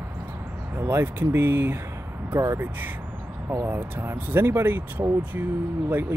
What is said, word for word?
You know, life can be garbage a lot of times. Has anybody told you lately